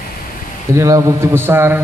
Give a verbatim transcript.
Inilah bukti besar